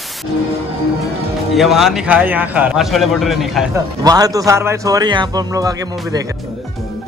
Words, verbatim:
ये वहाँ नहीं खाया, यहाँ खा, वहाँ छोले भटूरे नहीं खाया था। वहाँ तो सार भाई सो रही, यहाँ पर हम लोग आके मूवी देखे।